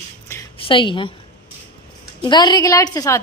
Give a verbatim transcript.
सही है। घर की लाइट से शादी